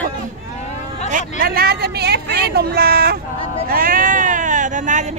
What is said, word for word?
นานๆจะมีเอฟซีหนุ่มรอเออนานๆจะมี